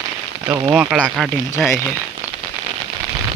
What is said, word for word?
તો હોંકળા કાઢીને જાય છે.